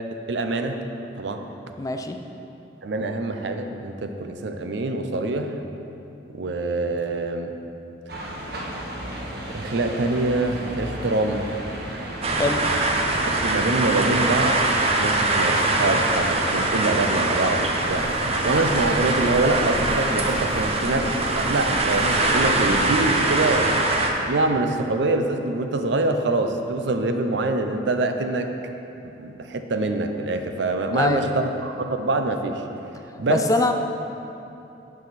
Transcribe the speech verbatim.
الامانه طبعا. ماشي. الامانه اهم حاجه، انت تكون انسان امين وصريح. و اخلاق تانية احترام. طيب وانا مش معترض ان هو لا لا نوع من الصحوبيه بالذات وانت صغير خلاص توصل لليفل معين ان انت ده اكنك حته منك من الاخر، فما مش طبعا بعض ما فيش. بس, بس انا